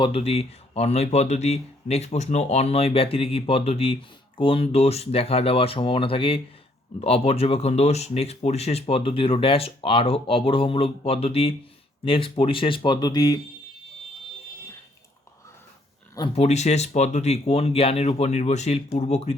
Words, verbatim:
পদ্ধতি, অন্বয় পদ্ধতি। নেক্সট প্রশ্ন, অন্বয় ব্যতিরেকী পদ্ধতি কোন দোষ দেখা দেওয়ার সম্ভাবনা থাকে? অপর্যবেক্ষণ দোষ। নেক্সট পরিশেষ পদ্ধতি হলো ড্যাশ আরো অবরোহমূলক পদ্ধতি। নেক্সট পরিশেষ পদ্ধতি পরিশেষ পদ্ধতি কোন জ্ঞানের উপর নির্ভরশীল? পূর্বকৃত